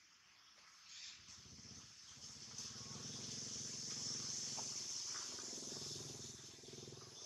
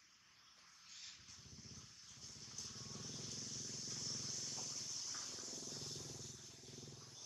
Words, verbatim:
(no speech)